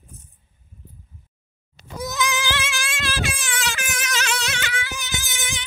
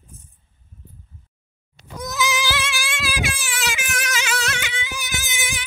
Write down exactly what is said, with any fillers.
(no speech)